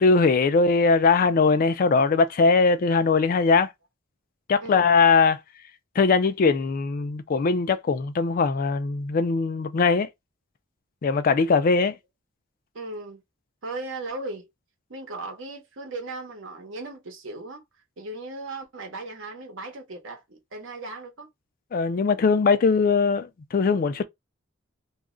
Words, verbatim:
từ Huế rồi à, ra Hà Nội này, sau đó rồi bắt xe từ Hà Nội lên Hà Giang. Chắc Ừ. là thời gian di chuyển của mình chắc cũng tầm khoảng à, gần một ngày ấy, nếu mà cả đi cả về ấy. Ừ. Hơi à, lâu rồi. Mình có cái phương tiện nào mà nó nhanh hơn một chút xíu không? Ví dụ như à, máy bay chẳng hạn, mình có bay trực tiếp ra đến Hà Giang được không? Ờ, nhưng mà thường bay từ thường thường muốn xuất